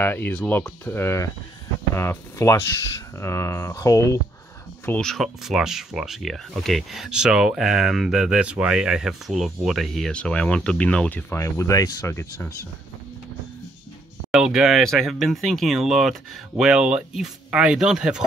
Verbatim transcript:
is locked uh, uh, flush uh, hole. Flush, flush, flush, yeah, okay. So, and uh, that's why I have full of water here. So I want to be notified with ice socket sensor. Well, guys, I have been thinking a lot. Well, if I don't have